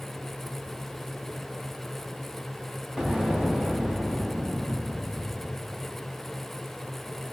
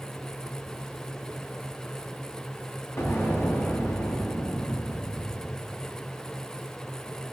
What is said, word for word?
(no speech)